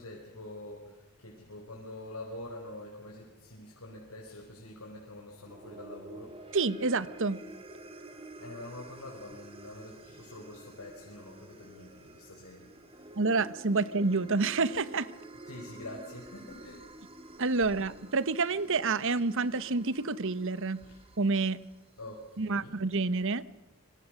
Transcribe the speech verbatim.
Tipo, che tipo quando lavorano è come se si disconnettessero e poi si riconnettono quando sono fuori dal lavoro. Sì, esatto. Eh, non avevo parlato, ma non avevo tipo solo questo pezzo, io non ho capito niente di questa serie. Allora, se vuoi ti aiuto. Sì, sì, grazie. Allora, praticamente ah, è un fantascientifico thriller come Ok. macro genere